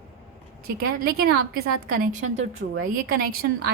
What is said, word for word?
ठीक है, लेकिन आपके साथ कनेक्शन तो ट्रू है। ये कनेक्शन